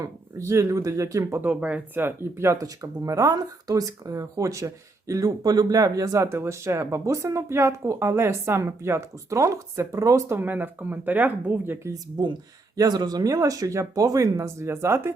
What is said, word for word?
Є люди, яким подобається і п'яточка бумеранг, хтось хоче і полюбляє в'язати лише бабусину п'ятку, але саме п'ятку стронг, це просто в мене в коментарях був якийсь бум. Я зрозуміла, що я повинна зв'язати